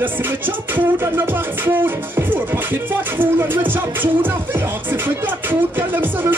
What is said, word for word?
You see me chop food and no box food. Four pocket fat food when we chop tuna. The ox if we got food, tell them seven.